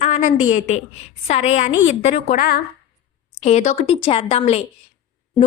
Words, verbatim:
ఆనంది అయితే సరే అని ఇద్దరు కూడా ఏదో ఒకటి చేద్దాంలే